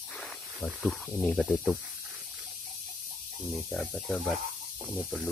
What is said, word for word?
Waduh, ini ketutup ini sahabat-sahabat, ini perlu